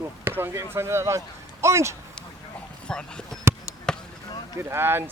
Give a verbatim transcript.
Try and get in front of that line. Orange! Front. Good hands.